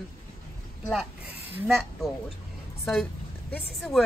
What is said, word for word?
black mat board. So this is a work